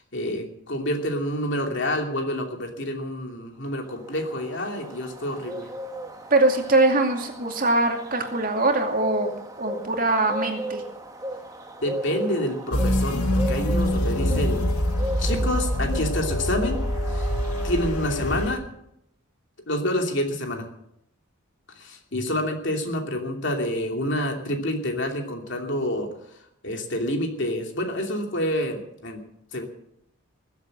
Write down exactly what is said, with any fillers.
eh, conviértelo en un número real, vuélvelo a convertir en un número complejo y, ay, Dios, fue horrible. Pero si te dejan us- usar calculadora o, o puramente. Depende del profesor, porque hay unos donde dicen, chicos, aquí está su examen, tienen una semana, los veo la siguiente semana. Y solamente es una pregunta de una triple integral de encontrando este, límites. Bueno, eso fue en